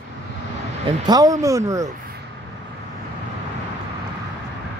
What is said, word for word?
and power moonroof.